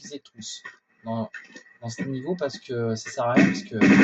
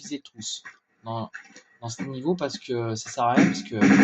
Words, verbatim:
tous dans, dans ce niveau parce que ça sert à rien parce que